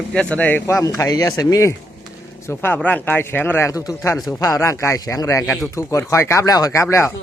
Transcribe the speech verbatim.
จะแสดงความไข่ยาสมีสุขภาพร่างกายแข็งแรงทุกๆท่านสุขภาพร่างกายแข็งแรงกันทุกๆคนคอยกลับแล้วคอยกลับแล้ว